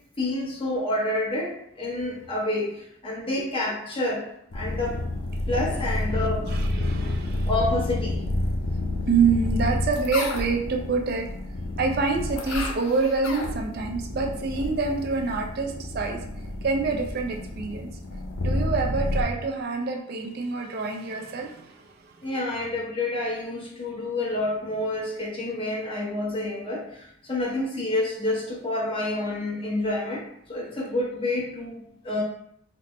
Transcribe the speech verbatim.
feel so ordered in a way, and they capture and the plus and the opacity. Mm, that's a great way to put it. I find cities overwhelming sometimes, but seeing them through an artist's eyes can be a different experience. Do you ever try to hand at painting or drawing yourself? Yeah, I definitely I used to do a lot more sketching when I was a younger. So nothing serious, just for my own enjoyment. So it's a good way to uh,